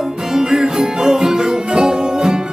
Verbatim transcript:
(no speech)